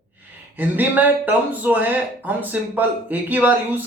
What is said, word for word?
हिंदी में टर्म्स जो है हम सिंपल एक ही बार यूज